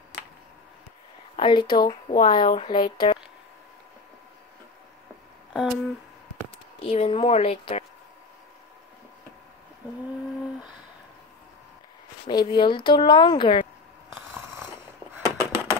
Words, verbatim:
A little while later, um, even more later, uh, maybe a little longer.